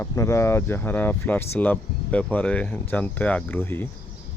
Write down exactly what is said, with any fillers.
আপনারা যাহারা flat slab ব্যাপারে জানতে আগ্রহী